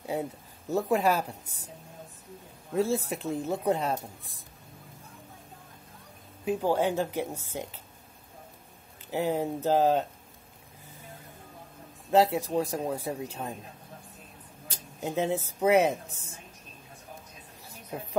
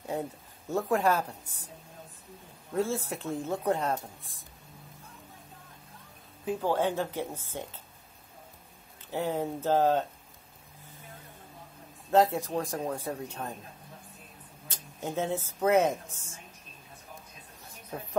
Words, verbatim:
And look what happens. Realistically, look what happens. People end up getting sick. And uh, that gets worse and worse every time. And then it spreads. For